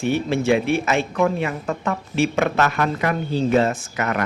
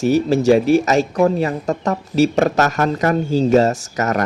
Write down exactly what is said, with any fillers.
menjadi ikon yang tetap dipertahankan hingga sekarang.